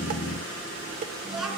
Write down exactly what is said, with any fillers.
Yes.